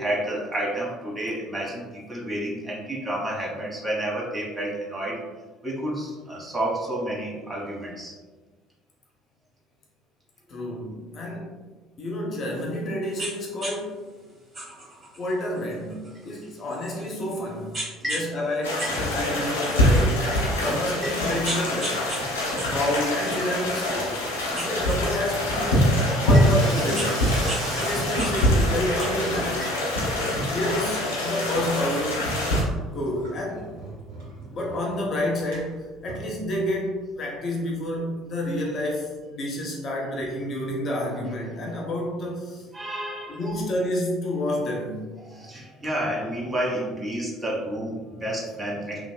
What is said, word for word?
had the item today. Imagine people wearing anti-drama helmets whenever they felt annoyed. We could uh, solve so many arguments. True. And you know, Germany tradition is called Polterabend. It's honestly so fun. Guests arrive at the time of the child. The first thing rings the bell. Cows and children will start. The couple has to be one for celebration. Guests will be very happy with that. Here is the first house cook. And but on the bright side, at least they get practice before the real life dishes start breaking during the argument. And about the whose turn is to wash them. Yeah, and meanwhile in Greece, the groom best man